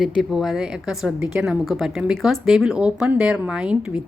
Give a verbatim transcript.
തെറ്റിപ്പോവാതെ ഒക്കെ ശ്രദ്ധിക്കാൻ നമുക്ക് പറ്റും. Because they will open there mind with